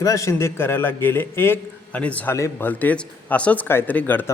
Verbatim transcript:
एकनाथ शिंदे करायला गेले एक आणि झाले भलतेच. असंच काहीतरी घडतं.